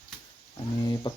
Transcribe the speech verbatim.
आणि